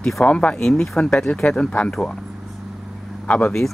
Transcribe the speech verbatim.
Die Form war ähnlich von Battle Cat und Pantor, aber wesentlich